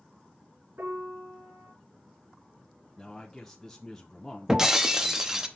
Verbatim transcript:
Now I guess this miserable month